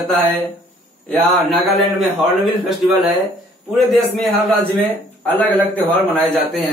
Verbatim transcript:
है या नागालैंड में हॉर्नबिल फेस्टिवल है। पूरे देश में हर राज्य में अलग अलग त्योहार मनाए जाते हैं।